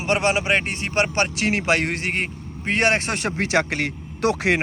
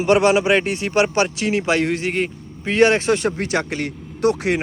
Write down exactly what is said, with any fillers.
Number one variety ਸੀ, ਪਰ ਪਰਚੀ ਨਹੀਂ ਪਾਈ ਹੋਈ ਸੀਗੀ। ਪੀ ਆਰ ਇੱਕ ਸੌ ਛੱਬੀ ਚੱਕ ਲਈ ਧੋਖੇ।